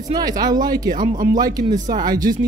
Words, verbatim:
It's nice. I like it. I'm, I'm liking this side. I just need